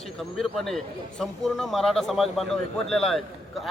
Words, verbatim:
गंभीरपणे संपूर्ण मराठा समाज बांधव एकवटलेला आहे।